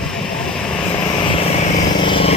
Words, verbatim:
(no speech)